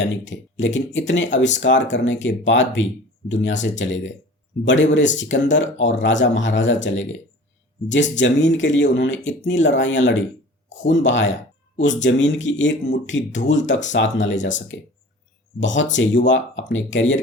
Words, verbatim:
वैज्ञानिक थे, लेकिन इतने आविष्कार करने के बाद भी दुनिया से चले गए। बड़े बड़े सिकंदर और राजा महाराजा चले गए। जिस जमीन के लिए उन्होंने इतनी लड़ाइयाँ लड़ी, खून बहाया, उस जमीन की एक मुट्ठी धूल तक साथ न ले जा सके। बहुत से युवा अपने करियर